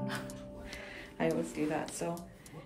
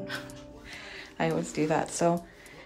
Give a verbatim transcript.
I always do that. So